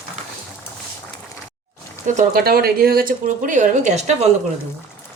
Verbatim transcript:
তো তরকাটা আমার রেডি হয়ে গেছে পুরোপুরি। এবার আমি গ্যাসটা বন্ধ করে দেবো।